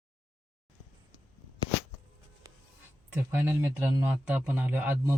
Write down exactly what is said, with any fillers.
तर फायनल मित्रांनो आता आपण आलो आदम